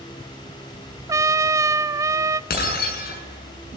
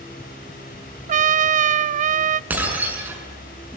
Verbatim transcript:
(no speech)